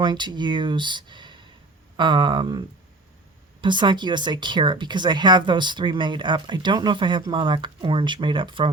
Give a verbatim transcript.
going to use um, Pasaki U S A Carrot because I have those three made up. I don't know if I have Monarch Orange made up from